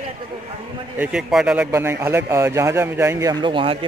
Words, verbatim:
एक एक पार्ट अलग बनाएंगे, अलग जहाँ जहाँ में जाएंगे हम लोग वहाँ के